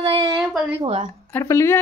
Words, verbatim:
पल्लवी को अरे पल्लवी